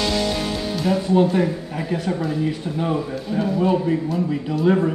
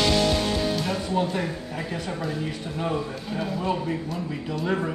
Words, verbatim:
That's one thing I guess everybody needs to know, that that will be, when we deliver it,